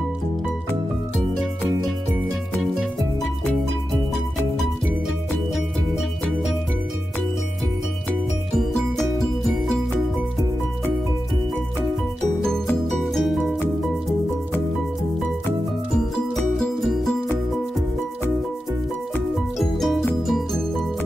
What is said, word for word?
(no speech)